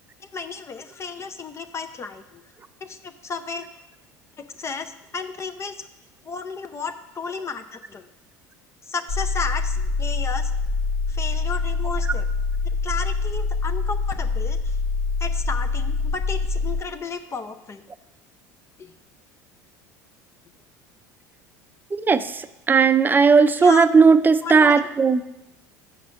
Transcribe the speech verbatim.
In many ways, failure simplifies life. It strips away excess and reveals only what truly matters to you. Success adds layers, failure removes them. The clarity is uncomfortable at starting, but it's incredibly powerful. Yes, and I also have noticed that. uh,